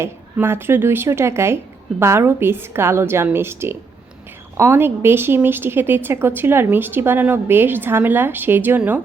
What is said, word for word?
মাত্র দুইশো টাকায় বারো পিস কালো জাম মিষ্টি। অনেক বেশি মিষ্টি খেতে ইচ্ছা করছিল আর মিষ্টি বানানো বেশ ঝামেলা, সেই জন্য